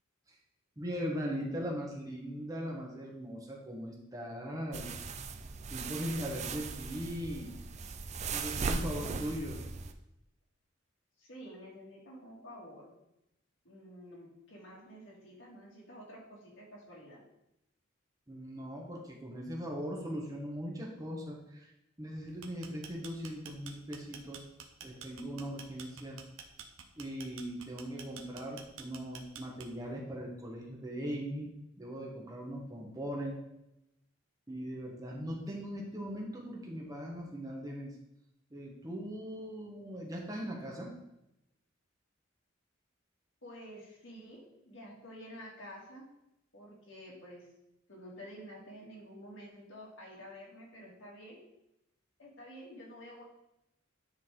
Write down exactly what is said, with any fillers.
Mi hermanita, la más linda, la más hermosa, ¿cómo estás? Tiempo sin saber de ti. Necesito un favor tuyo. Sí, necesitas un favor. Mm, ¿qué más necesitas? ¿No necesitas otra cosita de casualidad? No, porque con ese favor soluciono muchas cosas. Necesito que me prestes doscientos mil pesitos. Eh, Tengo una urgencia y tengo que comprar unos materiales para el colegio de Amy. Debo de comprar unos pompones. Y de verdad no tengo en este momento porque me pagan a final de mes. Eh, ¿tú ya estás en la casa? Pues sí, ya estoy en la casa porque pues tú no te dignaste en ningún momento a ir a verme, pero está bien, está bien, yo no veo.